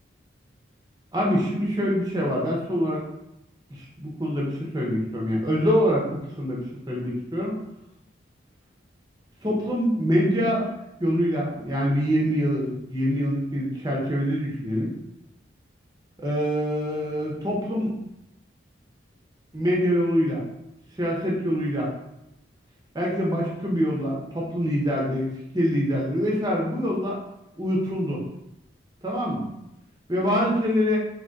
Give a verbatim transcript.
Abi şimdi şöyle bir şey var. Ben son olarak iş- bu konuda bir şey söylemek istiyorum. Yani özel olarak bu kısımda bir şey söylemek istiyorum. Toplum medya yoluyla yani bir yirmi yıl, yirmi yıllık bir çerçevede düşünelim. Ee, toplum medya yoluyla, siyaset yoluyla, belki de başka bir yolla toplum liderleri, fikir liderleri vesaire bu yolla uyutuldu. Tamam mı? Ve bazı şeyleri